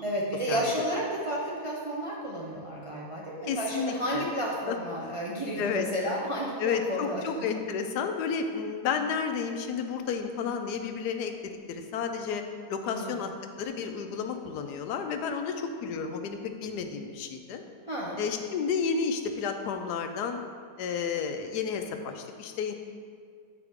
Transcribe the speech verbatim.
Evet, bir de yaş olarak da farklı platformlar kullanıyorlar galiba, değil mi? Mesela şimdi Kesinlikle. hangi platforma, eee, girip Evet. mesela hangi Evet, çok platformda çok enteresan. Böyle, ımm, "Ben neredeyim, şimdi buradayım." falan diye birbirlerine ekledikleri, sadece lokasyon Hıı. attıkları bir uygulama kullanıyorlar ve ben ona çok gülüyorum. O benim pek bilmediğim bir şeydi. Eee, Ha. şimdi yeni, işte, platformlardan, eee, yeni hesap açtık, işte